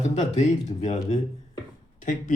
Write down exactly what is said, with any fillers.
Farkında değildim yani. Tek bir